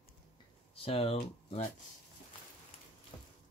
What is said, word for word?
So let's